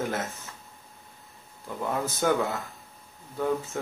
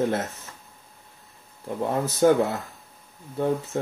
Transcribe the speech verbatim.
ثلاثة. طبعا سبعة ضرب